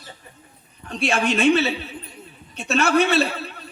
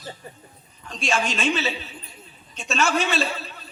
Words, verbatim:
हमकी अभी नहीं मिले, कितना भी मिले